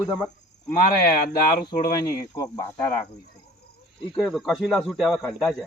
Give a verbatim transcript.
મારે દારૂ છોડવાની કોક બાધા રાખવી છે. ઈ કહે તો કશું ના છૂટે, હવે ઘંટા છે.